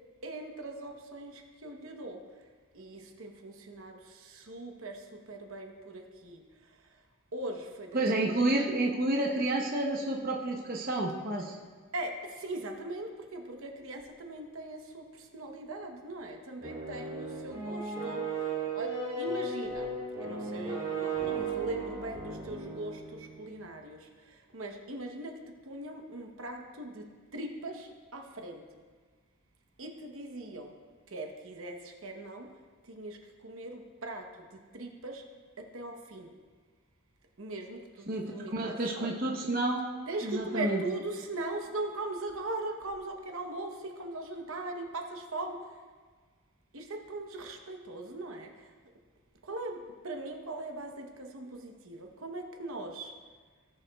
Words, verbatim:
entre as opções que eu lhe dou. E isso tem funcionado super, super bem por aqui. Hoje foi... Pois é, incluir, incluir a criança na sua própria educação, quase. É, sim, exatamente. Porquê? Porque a criança também tem a sua personalidade, não é? Também tem o seu gosto. Olha, imagina, eu não sei, não, não me relembro bem dos teus gostos culinários, mas imagina que te punham um prato de tripas à frente e te diziam, quer quisesses, quer não, tinhas que comer o prato de tripas até ao fim. Mesmo que tu Sim, tens que comer tudo, senão... Tens que comer tudo, senão, se não comes agora, comes ao pequeno almoço e comes ao jantar e passas fome. Isto é tão desrespeitoso, não é? Qual é, para mim, qual é a base da educação positiva? Como é que nós